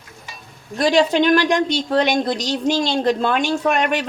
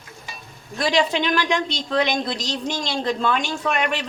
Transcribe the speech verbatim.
Good afternoon, Madam People, and good evening and good morning for everybody.